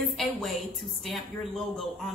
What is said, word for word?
is a way to stamp your logo on